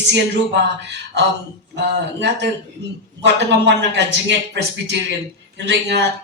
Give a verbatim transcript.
Sian Ruba, um, uh, nga watangamuan na ka Jingek Presbyterian, hindi nga